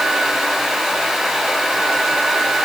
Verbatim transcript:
(no speech)